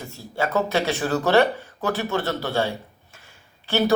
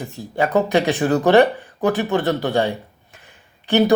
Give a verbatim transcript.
শিখেছি, একক থেকে শুরু করে কোটি পর্যন্ত যায়। কিন্তু